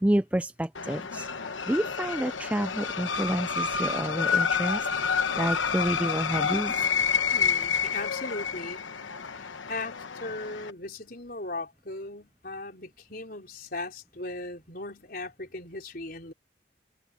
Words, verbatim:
new perspectives. Do you find that travel influences your other interests, like the reading or hobbies? Hmm, absolutely. After visiting Morocco, I became obsessed with North African history and